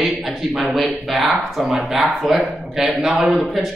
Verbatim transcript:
I keep my weight back, it's on my back foot, okay? And that way when the pitch